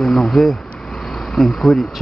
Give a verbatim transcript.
não vê em Curitiba.